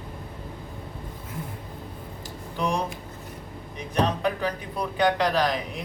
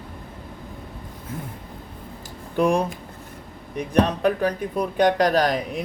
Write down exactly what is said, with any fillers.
तो example twenty four क्या कर रहा है,